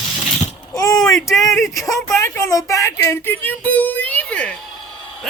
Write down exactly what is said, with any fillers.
Oh, he did! He come back on the back end! Can you believe it?